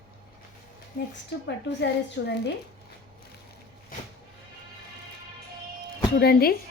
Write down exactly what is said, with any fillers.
Next పట్టు శారీస్ చూడండి. చూడండి